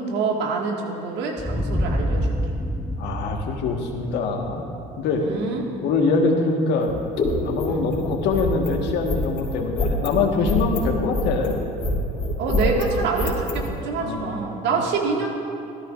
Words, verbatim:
더 많은 정보를 장소를 알려줄게. 아주 좋습니다. 근데 음? 오늘 이야기를 들으니까 아마도 너무 걱정했는데 치안 이런 것 때문에 아마 조심하면 될 것 같아. 어, 내가 잘 알려줄게. 걱정하지 마. 나 십이 년